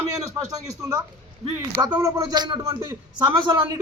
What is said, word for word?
స్పష్టంగా ఇస్తుందా? గతంలో జరిగినటువంటి సమస్యలన్నిటి